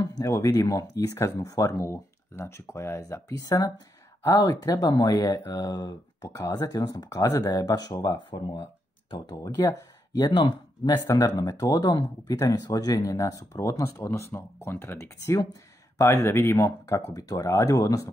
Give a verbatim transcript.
Evo vidimo iskaznu formulu, znači koja je zapisana, ali trebamo je e, pokazati, odnosno pokazati da je baš ova formula tautologija jednom nestandardnom metodom, u pitanju svođenje na suprotnost, odnosno kontradikciju. Pa ajde da vidimo kako bi to radilo, odnosno